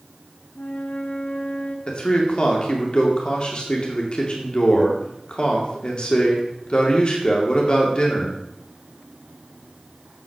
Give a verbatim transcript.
At three o'clock, he would go cautiously to the kitchen door, cough, and say, "Daryushka, what about dinner?"